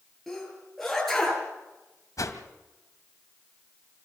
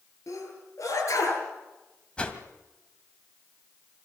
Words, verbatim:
(no speech)